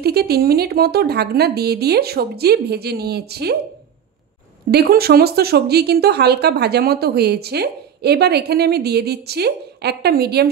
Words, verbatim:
থেকে তিন মিনিট মতো ঢাকনা দিয়ে দিয়ে সবজি ভেজে নিয়েছি। দেখুন সমস্ত সবজি কিন্তু হালকা ভাজা মতো হয়েছে। এবার এখানে আমি দিয়ে দিচ্ছি একটা মিডিয়াম